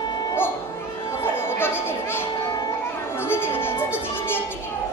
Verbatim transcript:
お、わかる？音出てるね。音出てるね。ちょっと自分でやってみる。